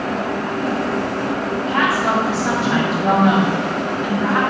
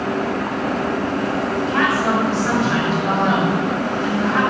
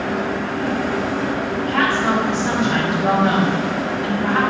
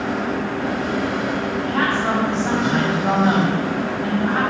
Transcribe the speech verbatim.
Cats' health is sometimes well known, and perhaps